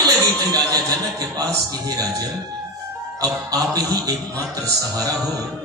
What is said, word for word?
लगी थी राजा जनक के पास कि हे राजन, अब आप ही एकमात्र सहारा हो।